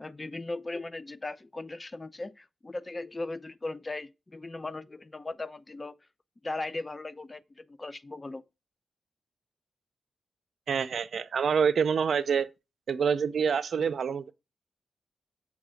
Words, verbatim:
আ বিভিন্ন পরিমাণে যে ট্রাফিক কনজেকশন আছে, ওটা থেকে কিভাবে দূরীকরণ যায়? বিভিন্ন মানুষ বিভিন্ন মতামত দিল। যার আইডিয়া ভালো লাগে ওটা ইমপ্লিমেন্ট করা সম্ভব হলো। হ্যাঁ, হ্যাঁ, হ্যাঁ, আমারও এটা মনে হয় যে এগুলো যদি আসলে ভালো মতো